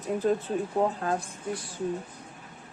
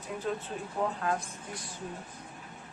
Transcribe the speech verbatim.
اینجا توی با هفت شو